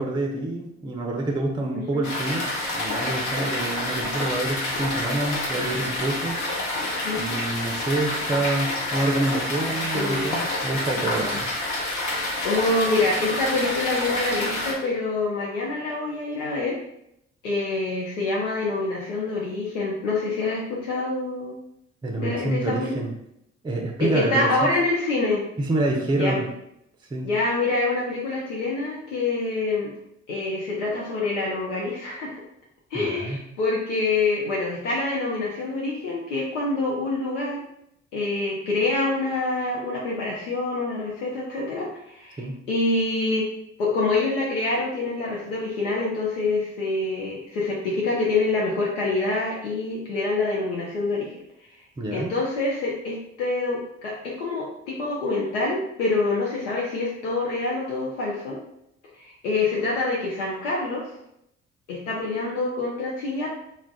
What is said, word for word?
acordé de ti y me acordé que te gusta un poco el cine. Y me gustaría que una película va a ver este fin de semana, que va a ver un poco. Y no sé, está una recomendación, creo que me gusta todo. Oh, mira, esta película no la he visto, pero mañana la voy a ir a ver. Eh, se llama Denominación de Origen. No sé si has escuchado de, de Denominación de esa película. origen. Eh, Es que explícame, está porfa. ahora en el cine. Y si me la Ya, dijeron, sí. ya, mira, es una película chilena que eh, se trata sobre la longaniza. Ya. Porque, bueno, está la denominación de origen, que es cuando un lugar eh, crea una, una preparación, una receta, etcétera. Sí. Y pues, como ellos la crearon, tienen la receta original, entonces eh, se certifica que tienen la mejor calidad y le dan la denominación de origen. Ya. Entonces, eh, este doca- es como tipo documental, pero no se sabe si es todo real o todo falso. Eh, se trata de que San Carlos está peleando contra Chillán